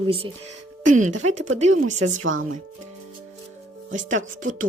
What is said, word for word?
Друзі, давайте подивимося з вами ось так в потоці.